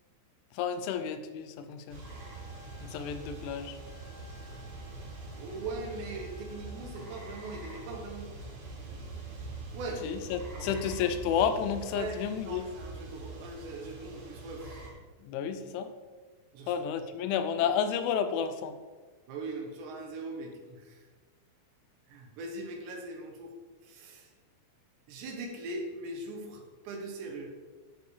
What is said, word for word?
Enfin, une serviette, oui, ça fonctionne. Une serviette de plage. Ouais, mais techniquement, c'est pas vraiment. Il est pas vraiment. Ouais. Si, ça, ça te sèche toi pendant que ça devient mouillé. Non, c'est un jeu de rôle. Un jeu de rôle en plus, ouais. Bah oui, c'est ça. Je Ah sais. non, là, tu m'énerves. On a un zéro là pour l'instant. Bah oui, on est toujours à un zéro, mec. Vas-y, mec, là, c'est mon tour. J'ai des clés, mais j'ouvre pas de serrure.